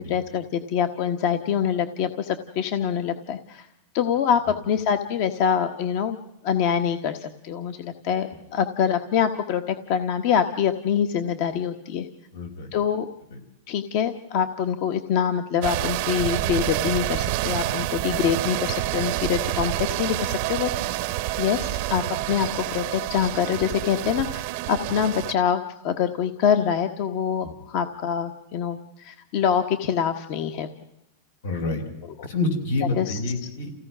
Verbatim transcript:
Depress कर देती है, आपको एंजाइटी होने लगती है, आपको सफोकेशन होने लगता है, तो वो आप अपने साथ भी वैसा यू नो अन्याय नहीं कर सकते हो। मुझे लगता है अगर अपने आप को प्रोटेक्ट करना भी आपकी अपनी ही जिम्मेदारी होती है। राइट, तो राइट। ठीक है, आप उनको इतना मतलब आप उनकी बेइज्जती नहीं कर सकते, आप उनको डिग्रेड नहीं कर सकते, इन्फीरियरिटी कॉम्प्लेक्स नहीं कर सकते। बट यस, आप अपने आप को प्रोटेक्ट जहाँ कर रहे हो, जैसे कहते हैं ना, अपना बचाव अगर कोई कर रहा है तो वो आपका यू नो लॉ के खिलाफ नहीं है वो। राइट। अच्छा, मुझे ये दैट इज बताइए कि